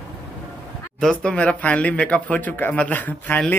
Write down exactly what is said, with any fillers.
दोस्तों मेरा finally makeup हो चुका है, मतलब फाइनली